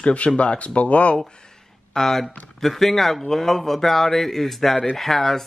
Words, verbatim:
description box below. Uh, the thing I love about it is that it has